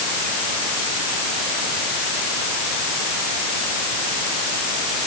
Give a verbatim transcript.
(no speech)